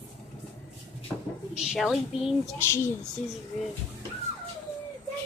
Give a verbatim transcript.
Jelly beans? Jeez, these are good.